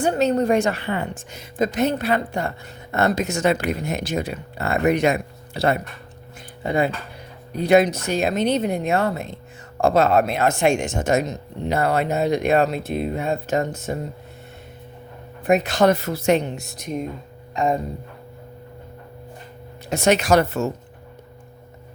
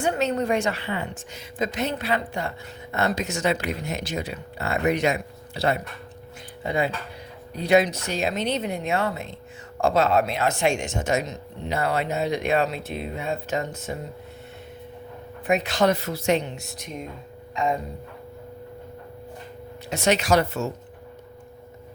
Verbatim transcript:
Doesn't mean we raise our hands. But Pink Panther, um, because I don't believe in hitting children. I really don't. I don't. I don't. You don't see, I mean, even in the army, oh, well, I mean, I say this, I don't know, I know that the army do have done some very colourful things to, um, I say colourful,